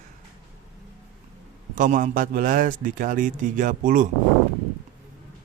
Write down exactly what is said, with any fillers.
koma empat belas dikali tiga puluh.